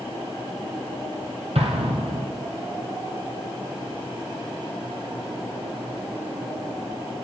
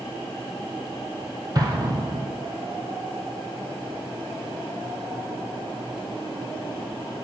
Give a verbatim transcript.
(no speech)